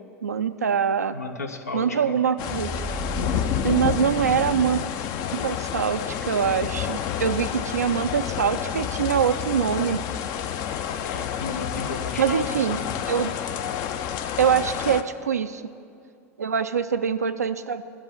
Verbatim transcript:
manta... Manta asfáltica. Manta alguma coisa. Mas não era manta asfáltica, eu acho. Eu vi que tinha manta asfáltica e tinha outro nome. Mas enfim, eu, eu acho que é tipo isso. Eu acho que vai ser bem importante estar